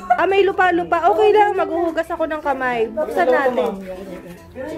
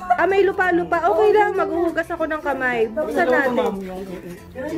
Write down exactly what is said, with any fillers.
Ah, may lupa-lupa. Okay lang, maghuhugas ako ng kamay. Buksan natin.